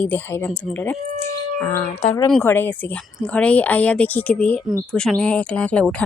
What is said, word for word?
দেখাইলাম তোমরা। আর তারপর আমি ঘরে গেছি, ঘরে আইয়া দেখি কি পুষণে একলা একলা উঠা